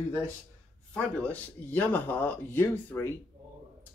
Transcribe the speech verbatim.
this fabulous Yamaha U three